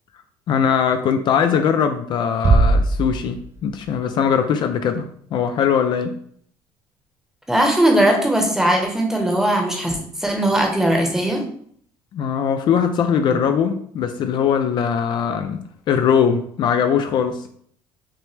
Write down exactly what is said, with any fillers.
انا كنت عايز اجرب آه، سوشي، انت شا- بس انا ما جربتوش قبل كده. هو حلو ولا ايه؟ تعرف انا جربته، بس عارف انت اللي هو مش حاسه ان هو اكله رئيسيه. آه، هو في واحد صاحبي جربه، بس اللي هو ال- آه، الرو ما عجبوش خالص.